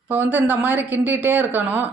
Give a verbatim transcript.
இப்போ வந்து இந்த மாதிரி கிண்டிகிட்டே இருக்கணும்.